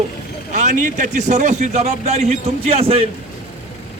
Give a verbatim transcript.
आणि त्याची सर्वस्वी जबाबदारी ही तुमची असेल.